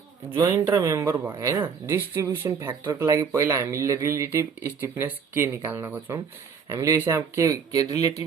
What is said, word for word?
Joint र member भयो हैन। डिस्ट्रिब्युसन फ्याक्टरको लागि पहिला हामीले रिलेटिभ स्टिफनेस के निकाल्न खोज्छौं। हामीले यसमा के के रिलेटिभ